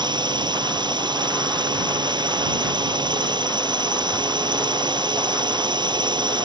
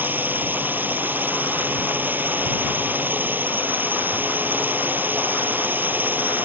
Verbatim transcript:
(no speech)